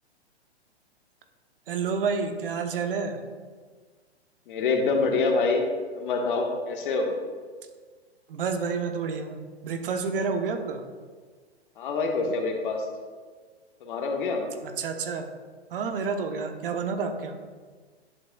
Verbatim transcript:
Hello भाई, क्या हाल चाल है। मेरे एकदम बढ़िया भाई। तुम बताओ कैसे हो। बस भाई, मैं तो बढ़िया हूँ। ब्रेकफास्ट वगैरह हो गया आपका? हाँ भाई, हो गया ब्रेकफास्ट। तुम्हारा हो गया? अच्छा अच्छा। हाँ, मेरा तो हो गया। क्या बना था आपके यहाँ?